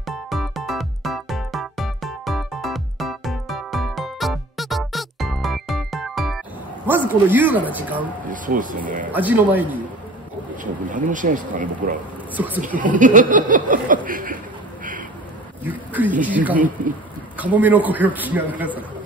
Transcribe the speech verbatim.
まずこの優雅な時間。そうですよね。味の前に。しかも何もしないですからね、僕ら。そうそうそう。ゆっくりいちじかん、カモメの声を聞きながらさ。